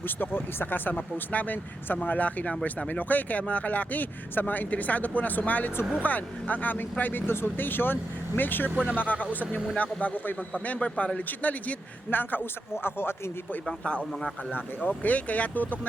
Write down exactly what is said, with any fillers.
gusto ko isa ka sa ma-post namin sa mga lucky numbers namin. Okay, kaya mga kalaki, sa mga interesado po na sumalit, subukan ang aming private consultation, make sure po na makakausap nyo muna ako bago kayo magpa-member para legit na legit na ang kausap mo ako at hindi po ibang tao mga kalaki. Okay, kaya tutok na